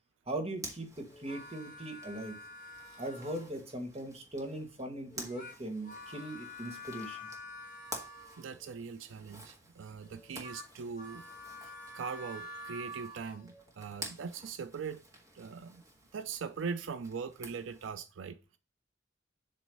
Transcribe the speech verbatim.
How do you keep the creativity alive? I've heard that sometimes turning fun into work can kill inspiration. That's a real challenge. Uh, the key is to carve out creative time. Uh, that's a separate. Uh, that's separate from work-related tasks, right?